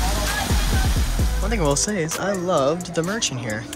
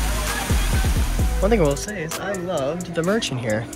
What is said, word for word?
One thing I will say is I loved the merch in here.